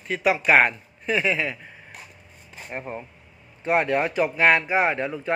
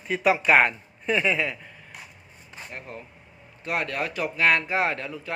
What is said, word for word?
ที่ต้องการครับผมก็เดี๋ยวจบงานก็เดี๋ยวลุงจ้อย